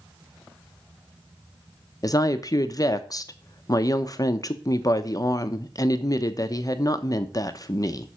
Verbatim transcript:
As I appeared vexed, my young friend took me by the arm and admitted that he had not meant that for me.